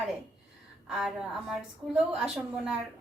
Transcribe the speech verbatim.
আর আমার স্কুলেও আসন বোনার